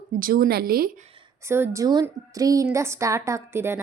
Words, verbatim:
ಜೂನಲ್ಲಿ. So June ತ್ರೀಯಿಂದ start ಆಗ್ತಿದೆ